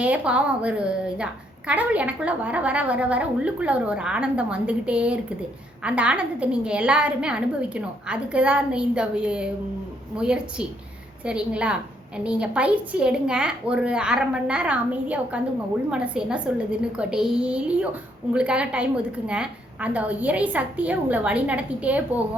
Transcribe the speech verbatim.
ஏ பாவம் ஒரு இதான் கடவுள் எனக்குள்ளே வர வர வர வர உள்ளுக்குள்ளே ஒரு ஒரு ஆனந்தம் வந்துக்கிட்டே இருக்குது. அந்த ஆனந்தத்தை நீங்கள் எல்லாருமே அனுபவிக்கணும். அதுக்கு தான் இந்த முயற்சி, சரிங்களா? நீங்கள் பயிற்சி எடுங்க. ஒரு அரை மணி நேரம் அமைதியாக உட்காந்து உங்கள் உள் மனசு என்ன சொல்லுதுன்னு டெய்லியும் உங்களுக்காக டைம் ஒதுக்குங்க. அந்த இறை சக்தியை உங்களை வழி நடத்திட்டே போகும்.